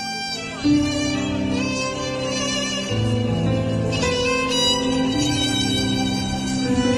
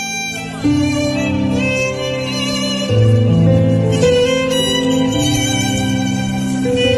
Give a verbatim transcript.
(no speech)